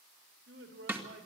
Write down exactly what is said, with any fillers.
Do it right like